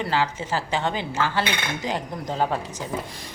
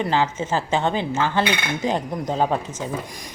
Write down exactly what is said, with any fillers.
নাড়তে থাকতে হবে, না হলে কিন্তু একদম দলা পাকিয়ে যাবে।